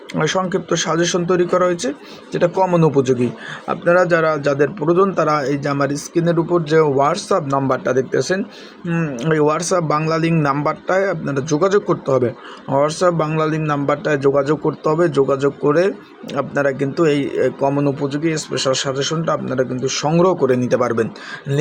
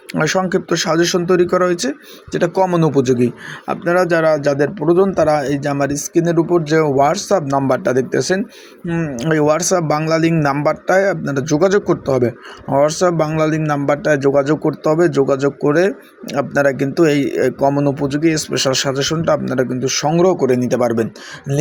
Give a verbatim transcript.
সংক্ষিপ্ত সাজেশন তৈরি করা হয়েছে, যেটা কমন উপযোগী। আপনারা যারা যাদের প্রয়োজন তারা এই যে আমার স্ক্রিনের উপর যে হোয়াটসঅ্যাপ নাম্বারটা দেখতেছেন, এই হোয়াটসঅ্যাপ বাংলা লিঙ্ক নাম্বারটায় আপনারা যোগাযোগ করতে হবে। হোয়াটসঅ্যাপ বাংলা লিঙ্ক নাম্বারটায় যোগাযোগ করতে হবে। যোগাযোগ করে আপনারা কিন্তু এই কমন উপযোগী স্পেশাল সাজেশনটা আপনারা কিন্তু সংগ্রহ করে নিতে পারবেন।